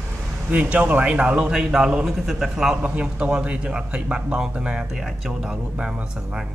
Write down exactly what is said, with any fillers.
vì châu cái lại download hay download nó cái cloud bao nhiêu to thì chẳng phải bật bóng từ nào thì ai châu download ba mà sẵn lành